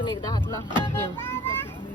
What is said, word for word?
एकदा हात लाव.